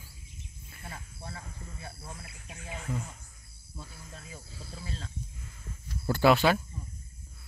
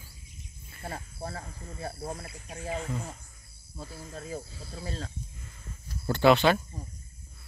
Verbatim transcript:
Kana, kuha na ang sulod ya. Duha man na hektarya o nga. Moto yung daryo. four mil na. four thousand? Oo.